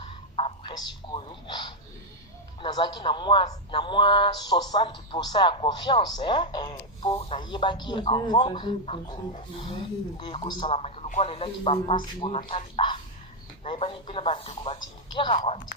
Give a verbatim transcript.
après sikoyo nazaki na moi na moi soixante pour cent ya confiance hein eh pour na yebaki avant de ko sala makelo ko lela ki ba passe pour Nathalie ah na yebani pena ba ndeko batini kera wati